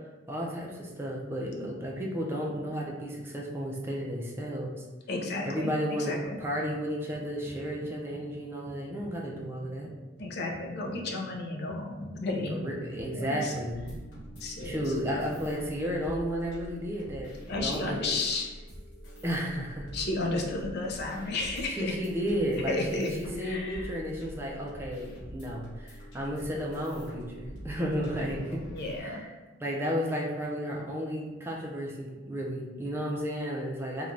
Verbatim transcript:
all types of stuff, but, uh, like, people don't know how to be successful and stay to themselves. Exactly, Everybody wanna exactly. party with each other, share each other energy and all of that. You don't gotta do all of that. For rea exactly. Shoot, I I feel like Ciara the only one that really did that. And The she only un the sh she understood the assignment. She she did, like, she she seen Future and then she was like, "Okay, no, Imma set up my own future." Like like, that was, like, probably her only controversy, really, you know what I'm saying? And it's like, I